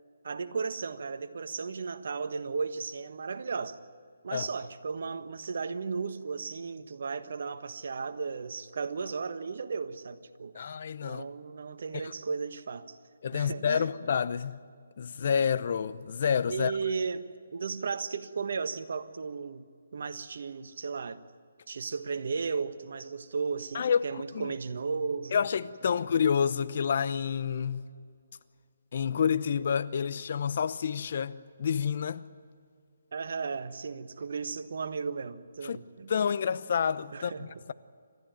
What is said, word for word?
A decoração, cara, a decoração de Natal de noite, assim, é maravilhosa. Mas Ah, só, tipo, é uma, uma cidade minúscula, assim, tu vai pra dar uma passeada, se ficar duas horas ali, já deu, sabe? Tipo, ai, não. não, não tem grandes coisas de fato. Eu tenho zero vontade. Zero, zero, zero. E dos pratos que tu comeu, assim, qual que tu mais te, sei lá, te surpreendeu, ou que tu mais gostou, assim, Ah, que tu eu quer muito comer comi. de Eu novo? achei tão curioso que lá em, em Curitiba eles chamam salsicha divina. Aham, sim, descobri isso com um amigo meu Foi também. tão engraçado, tão engraçado.